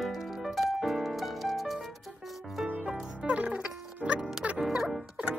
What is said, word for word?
(no speech)